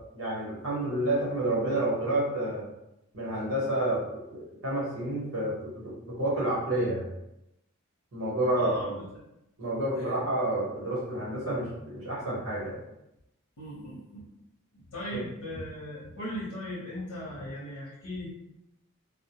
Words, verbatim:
يعني الحمد لله تحمد ربنا لو طلعت من هندسة خمس سنين في في في قواك العقلية يعني. الموضوع اه بت... الموضوع بصراحة دراسة الهندسة مش مش أحسن حاجة. م- م- م. طيب، آه، قول لي، طيب انت يعني احكي لي